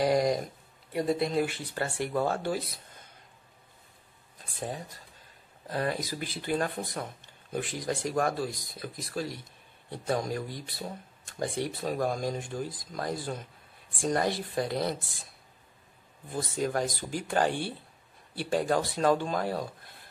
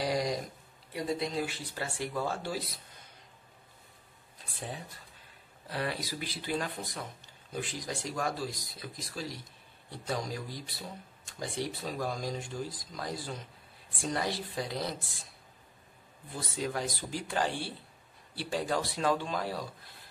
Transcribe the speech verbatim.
É, eu determinei o x para ser igual a dois, certo? Uh, e substituir na função. Meu x vai ser igual a dois, eu que escolhi. Então, meu y vai ser y igual a menos dois mais um. Sinais diferentes, você vai subtrair e pegar o sinal do maior.